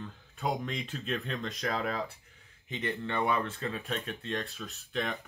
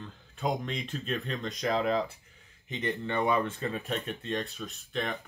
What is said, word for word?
told me to give him a shout out. He didn't know I was going to take it the extra step